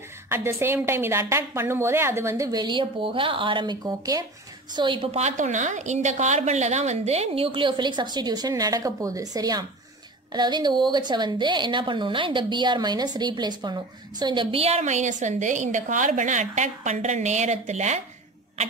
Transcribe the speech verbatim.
At the same time இது attack பண்ணும்போதே அது வந்து வெளியே போக ஆரம்பிக்கும். ஓகே, ஸோ இப்போ பார்த்தோம்னா இந்த கார்பனில் தான் வந்து நியூக்ளியோஃபிலிக் சப்ஸ்டிடியூஷன் நடக்க போகுது. சரியா, அதாவது இந்த ஓஹெச்சை வந்து என்ன பண்ணும்னா இந்த பிஆர் மைனஸ் ரீப்ளேஸ் பண்ணும். ஸோ இந்த பிஆர் மைனஸ் வந்து இந்த கார்பனை அட்டாக் பண்ணுற நேரத்தில்